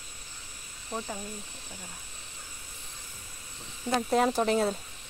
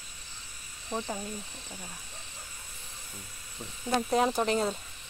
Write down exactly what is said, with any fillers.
പോട്ടങ്ങ് ഇതാ തേൻ തുടങ്ങിയതിൽ